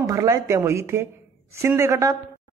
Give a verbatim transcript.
भरलाय, त्यामुळे इथे शिंदे गटात